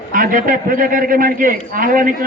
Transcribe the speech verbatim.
ఆ జత పూజ కార్యక్రమానికి ఆహ్వానించిన